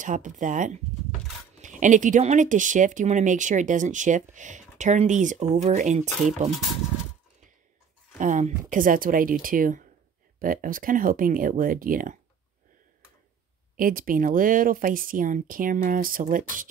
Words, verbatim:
top of that. And if you don't want it to shift, you want to make sure it doesn't shift, turn these over and tape them. Um, because that's what I do too. But I was kind of hoping it would, you know. It's being a little feisty on camera, so let's